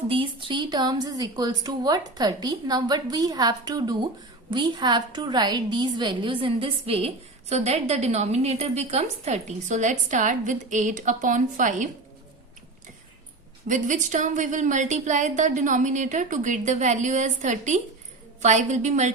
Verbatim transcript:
these three terms is equals to what? thirty. Now what we have to do? We have to write these values in this way so that the denominator becomes thirty. So let's start with eight upon five. With which term we will multiply the denominator to get the value as thirty? five will be multiplied